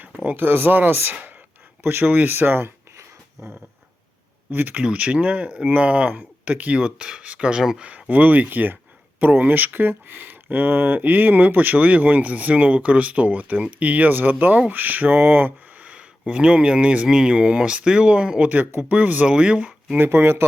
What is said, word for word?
От зараз почалися відключення на такі от, скажімо, великі проміжки. І ми почали його інтенсивно використовувати. І я згадав, що в ньому я не змінював мастило. От як купив, залив, не пам'ятаю.